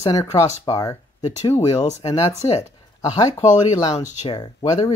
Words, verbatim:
center crossbar, the two wheels, and that's it. A high-quality lounge chair, weather